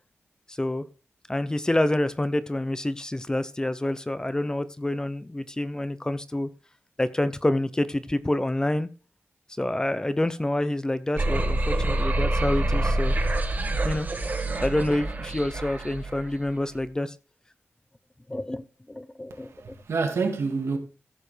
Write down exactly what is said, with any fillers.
So, and he still hasn't responded to my message since last year as well. So I don't know what's going on with him when it comes to like trying to communicate with people online. So I, I don't know why he's like that, but unfortunately that's how it is. So you know, I don't know if, if you also have any family members like that. Yeah, thank you. Look.